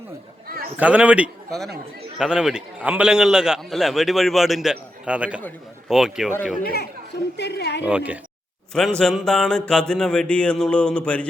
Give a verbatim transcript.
കഥനവെടി കഥനവെടി അമ്പലങ്ങളിലൊക്കെ അല്ലേ, വെടി വഴിപാടിൻ്റെ അതൊക്കെ. Okay okay okay okay friends, എന്താണ് കഥനവെടി എന്നുള്ളതൊന്ന് പരിചയം